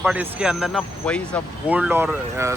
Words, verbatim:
but इसके अंदर ना वही सब गोल्ड और